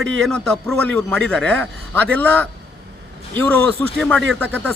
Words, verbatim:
ಏನು ಅಂತ ಅಪ್ರೂವಲ್ ಇವ್ರು ಮಾಡಿದ್ದಾರೆ, ಅದೆಲ್ಲ ಇವರು ಸೃಷ್ಟಿ ಮಾಡಿರ್ತಕ್ಕಂಥ